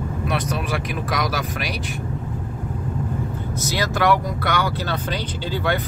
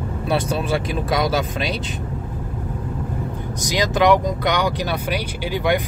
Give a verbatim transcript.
Nós estamos aqui no carro da frente. Se entrar algum carro aqui na frente, ele vai